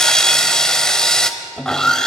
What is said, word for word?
(no speech)